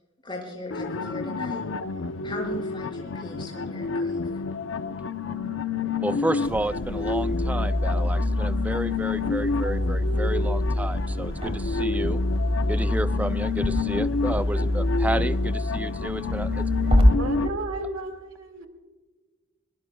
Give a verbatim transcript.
Glad to hear have you here tonight. How do you find your peace when you're in grief? Well, first of all, it's been a long time, Battle Axe. It's been a very, very, very, very, very, very long time. So it's good to see you. Good to hear from you. Good to see you. Uh, what is it, uh, Patty? Good to see you too. It's been a, it's.